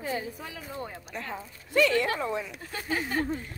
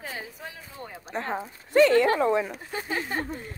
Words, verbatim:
Del suelo no voy a pasar. Ajá. Sí, eso es lo bueno.